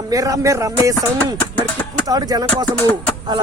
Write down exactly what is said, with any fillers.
రమ్మే రమ్మే రమ్మేశం మరి తిప్పుతాడు జనం కోసము అలా